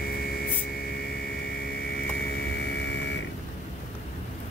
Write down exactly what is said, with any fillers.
(no speech)